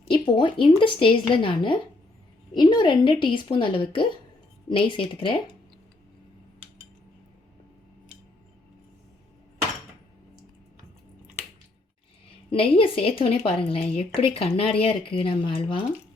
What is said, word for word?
இப்போது இந்த ஸ்டேஜில் நான் இன்னும் ரெண்டு டீஸ்பூன் அளவுக்கு நெய் சேர்த்துக்கிறேன். நெய்யை சேர்த்தோன்னே பாருங்களேன் எப்படி கண்ணாடியாக இருக்குது நம்ம அல்வா.